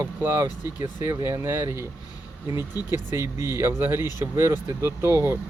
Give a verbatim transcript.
Вклав стільки сил і енергії, і не тільки в цей бій, а взагалі, щоб вирости до того